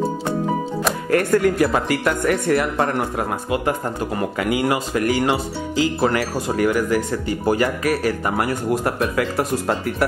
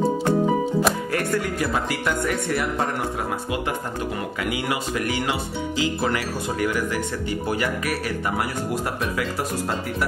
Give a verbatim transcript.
Este limpiapatitas es ideal para nuestras mascotas, tanto como caninos, felinos y conejos o liebres de ese tipo, ya que el tamaño se ajusta perfecto a sus patitas